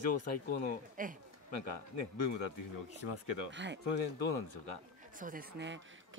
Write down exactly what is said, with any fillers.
史上最高のなんかねブームだというふうにお聞きしますけど、はい、その辺どうなんでしょうか。そうですね。